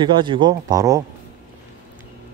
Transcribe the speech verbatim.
해가지고 바로